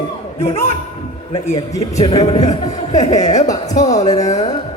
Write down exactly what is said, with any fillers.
อยู่นู่นละเอียดยิบใช่ไหมวันนี้แหมบะช่อเลยนะ